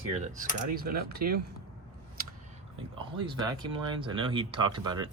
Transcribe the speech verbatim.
here that Scotty's been up to. Like all these vacuum lines, I know he talked about it